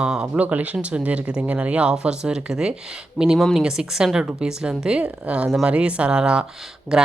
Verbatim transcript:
அவ்வளோ கலெக்ஷன்ஸ் வந்து இருக்குதுங்க. நிறைய ஆஃபர்ஸும் இருக்குது. மினிமம் நீங்கள் சிக்ஸ் ஹண்ட்ரட் ருபீஸ்லேருந்து அந்த மாதிரி சராரா கிராண்ட்